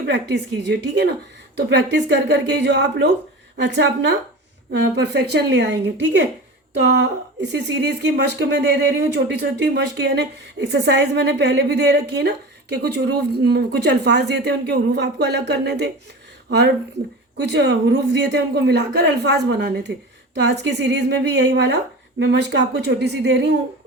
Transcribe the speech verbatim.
Practice कीजिए, ठीक है ना। तो प्रैक्टिस कर करके जो आप लोग अच्छा अपना परफेक्शन ले आएंगे, ठीक है। तो इसी सीरीज़ की मश्क मैं दे दे रही हूँ, छोटी छोटी मश्क, यानी एक्सरसाइज मैंने पहले भी दे रखी है ना कि कुछ हुरूफ, कुछ अल्फाज दिए थे, उनके हुरूफ आपको अलग करने थे और कुछ हुरूफ दिए थे, उनको मिलाकर अल्फाज बनाने थे। तो आज की सीरीज़ में भी यही वाला मैं मश्क आपको छोटी सी दे रही हूँ।